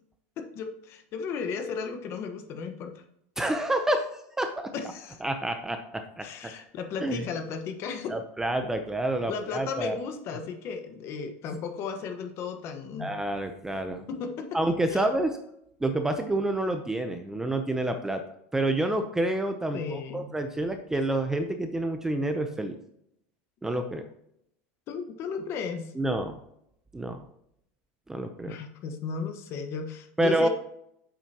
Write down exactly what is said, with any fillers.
Yo, yo preferiría hacer algo que no me guste, no me importa. La platica, la platica. La plata, claro, la La plata me plata. gusta, así que eh, tampoco va a ser del todo tan... Claro, claro. Aunque sabes, lo que pasa es que uno no lo tiene, uno no tiene la plata. Pero yo no creo tampoco, Sí. Franchella, que la gente que tiene mucho dinero es feliz. No lo creo. ¿Tú, tú no crees? No, no, no lo creo. Pues no lo sé, yo, yo Pero, sí.